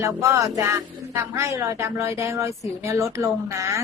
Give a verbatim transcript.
แล้วก็จะทำให้รอยดำรอยแดงรอยสิวเนี่ยลดลงนะ